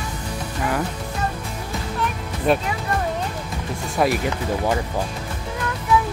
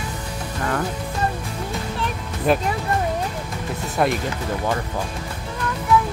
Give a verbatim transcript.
Huh? Look, this is how you get to the waterfall.